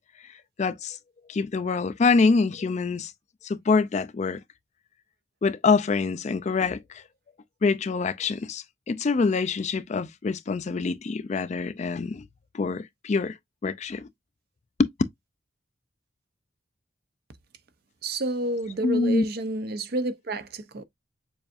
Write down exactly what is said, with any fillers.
Gods keep the world running, and humans support that work with offerings and correct ritual actions. It's a relationship of responsibility rather than pure, pure worship. So the religion is really practical.